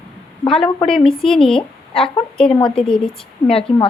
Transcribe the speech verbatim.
ভালো করে মিশিয়ে নিয়ে এখন এর মধ্যে দিয়ে দিচ্ছি ম্যাগি মশলা।